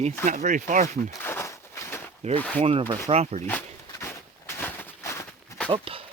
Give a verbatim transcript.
It's not very far from the very corner of our property. Up.